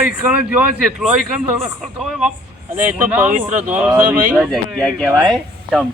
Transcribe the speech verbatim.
ઈકણ જો જેટલો ઈકણ રખડતો હોય બાપ. અરે એ તો પવિત્ર ધોમ છે ભાઈ. જગ્યા કહેવાય.